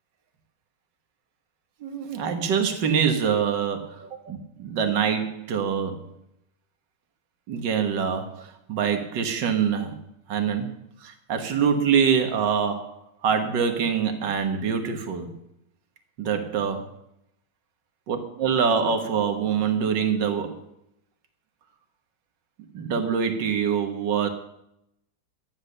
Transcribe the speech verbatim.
I just finished uh, the night uh, Gale uh, by Christian Hannon. Absolutely uh, heartbreaking and beautiful. That uh, portrayal uh, of a woman during the W T O was